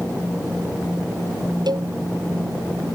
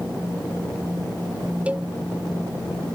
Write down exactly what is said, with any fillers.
(no speech)